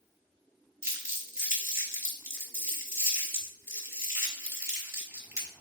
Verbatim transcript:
(no speech)